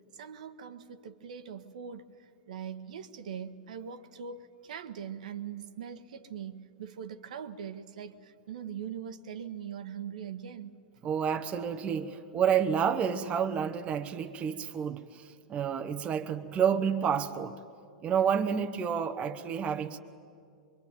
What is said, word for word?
somehow comes with a plate of food. Like yesterday, I walked through Camden and the smell hit me before the crowd did. It's like, you know, the universe telling me you're hungry again. Oh, absolutely. What I love is how London actually treats food. Uh, it's like a global passport. You know, one minute you're actually having